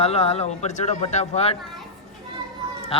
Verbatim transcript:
હાલો હાલો ઉપર ચડો ફટાફટ.